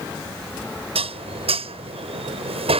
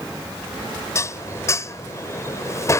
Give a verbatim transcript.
(no speech)